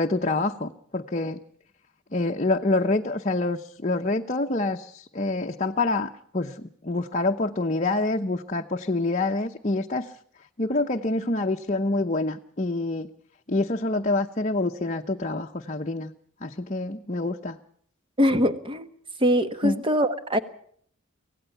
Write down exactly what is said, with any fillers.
de tu trabajo, porque eh, lo, los retos, o sea, los, los retos las, eh, están para pues, buscar oportunidades, buscar posibilidades, y estas, yo creo que tienes una visión muy buena y, y eso solo te va a hacer evolucionar tu trabajo, Sabrina. Así que me gusta. Sí, justo